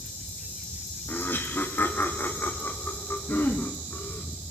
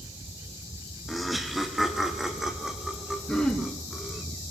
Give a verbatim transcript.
(no speech)